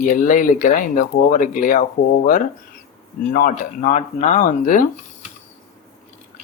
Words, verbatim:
எல்லையில் இருக்கிற இந்த ஹோவர் இருக்கு இல்லையா, ஹோவர் நாட், நாட்னா வந்து